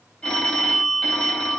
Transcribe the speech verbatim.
(no speech)